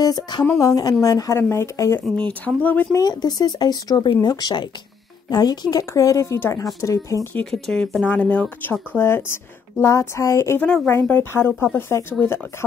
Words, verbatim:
Come along and learn how to make a new tumbler with me. This is a strawberry milkshake. Now you can get creative, you don't have to do pink, you could do banana milk, chocolate, latte, even a rainbow paddle pop effect with